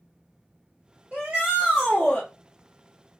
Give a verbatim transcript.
No!